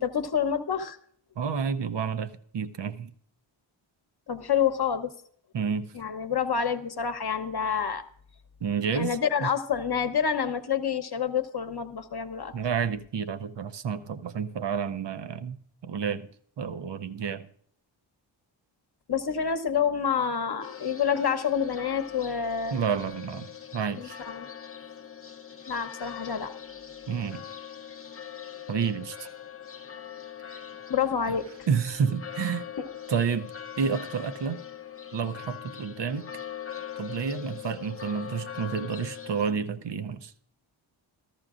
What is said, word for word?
انت بتدخل المطبخ؟ اه عادي، وبعمل أكل كتير كمان. طب حلو خالص. مم. يعني برافو عليك بصراحة، يعني ده يعني إنجاز. نادرا اصلا، نادرا لما تلاقي شباب يدخلوا المطبخ ويعملوا اكل. لا عادي كتير على فكرة، أحسن الطباخين في العالم آه، ولاد أو رجال. بس في ناس اللي هم يقول لك ده شغل بنات و لا لا لا عادي. مش عارف. لا بصراحة جدع. مم. حبيبي. برافو عليك. طيب إيه أكتر أكلة لو اتحطت قدامك طب ليه ما ينفع- ما تقدريش ما تقدريش تقعدي تاكليها مثلا؟